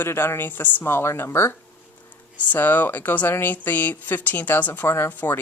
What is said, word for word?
put it underneath the smaller number. So it goes underneath the fifteen thousand four hundred forty.